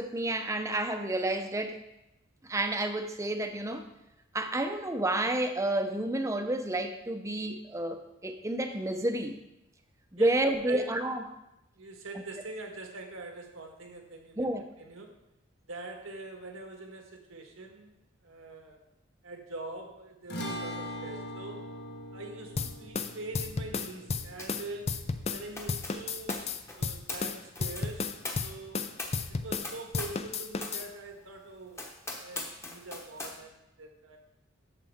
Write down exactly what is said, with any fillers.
with me, and I have realized it. And I would say that, you know, I, I don't know why uh, human always like to be uh, i- in that misery where they That are. you said this thing, I'd just like to add a small thing and then you can Yeah. continue. That uh, when I was in a situation uh, at job, there was a lot of stress. So I used to feel pain in my knees, and uh, when I used to uh, climb stairs, so it was so painful to me that I thought, oh, my knees are gone, and then I